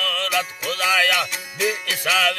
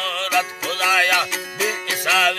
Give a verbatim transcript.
खुदाया